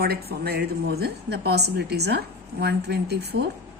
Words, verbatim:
product ஃபார்மில் எழுதும்போது the possibilities are one twenty-four